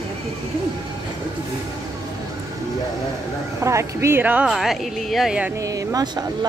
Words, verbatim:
قرعة كبيرة عائلية يعني ما شاء الله.